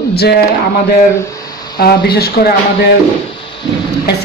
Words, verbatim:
যে আমাদের বিশেষ করে আমাদের